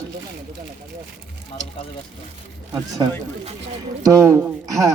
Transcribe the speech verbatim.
আচ্ছা তো হ্যাঁ